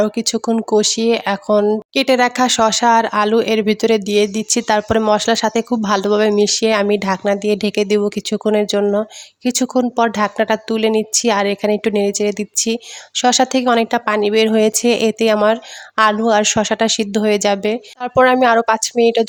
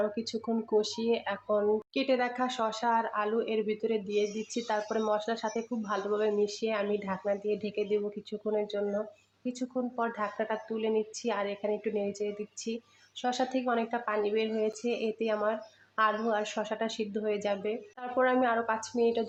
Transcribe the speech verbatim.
আরও কিছুক্ষণ কষিয়ে এখন কেটে রাখা শসা আর আলু এর ভিতরে দিয়ে দিচ্ছি। তারপরে মশলার সাথে খুব ভালোভাবে মিশিয়ে আমি ঢাকনা দিয়ে ঢেকে দেবো কিছুক্ষণের জন্য। কিছুক্ষণ পর ঢাকনাটা তুলে নিচ্ছি আর এখানে একটু নেড়ে চেড়ে দিচ্ছি। শসা থেকে অনেকটা পানি বের হয়েছে, এতে আমার আলু আর শসাটা সিদ্ধ হয়ে যাবে। তারপর আমি আরও পাঁচ মিনিটের